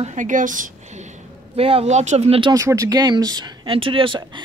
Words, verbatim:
I guess we have lots of Nintendo Switch games, and today's